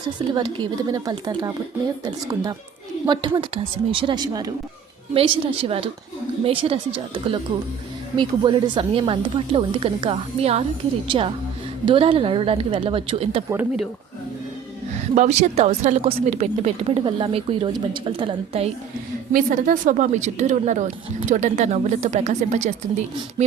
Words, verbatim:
రాశుల వారికి ఏ విధమైన ఫలితాలు రాబోతున్నాయో తెలుసుకుందాం. మొట్టమొదటి రాశి మేషరాశి వారు. మేషరాశి వారు మేషరాశి జాతకులకు మీకు బోలెడు సమయం అందుబాటులో ఉంది కనుక మీ ఆరోగ్య రీత్యా దూరాలు నడవడానికి వెళ్ళవచ్చు. ఇంత పూర్వం మీరు భవిష్యత్తు అవసరాల కోసం మీరు పెట్టిన పెట్టుబడి వల్ల మీకు ఈరోజు మంచి ఫలితాలు అందుతాయి. మీ సరదా స్వభావం మీ చుట్టూరు ఉన్న రోజు చోటంతా నవ్వులతో ప్రకాశింపచేస్తుంది. మీ